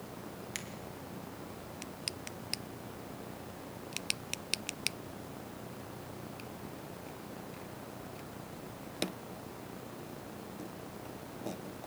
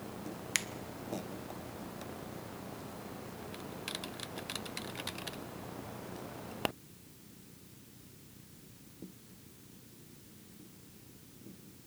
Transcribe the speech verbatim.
(no speech)